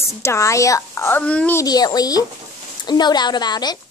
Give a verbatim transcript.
die immediately. No doubt about it.